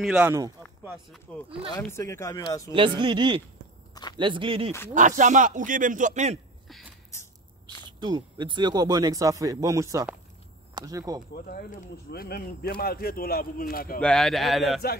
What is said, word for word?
Milano. Let's greedy. Let's greedy. Achama, ou kebe m'top men. Tout, et tu sais quoi bon nèg ça fait, bon mouche ça. Je sais quoi. Même bien maltraité là pour mon là.